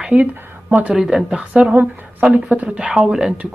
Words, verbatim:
وحيد ما تريد أن تخسرهم. صار لك فترة تحاول أن تكون